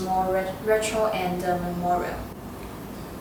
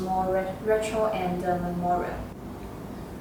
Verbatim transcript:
more retro and uh, memorial.